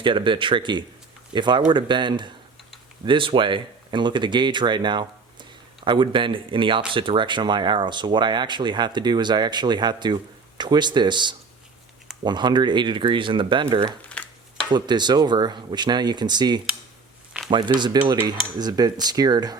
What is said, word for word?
get a bit tricky. If I were to bend this way and look at the gauge right now, I would bend in the opposite direction of my arrow. So what I actually had to do is I actually had to twist this one hundred eighty degrees in the bender, flip this over, which now you can see my visibility is a bit skewed